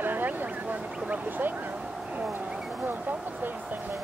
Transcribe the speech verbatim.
Den helgen så var Nico var på sängen. Men hundpampen var instängd.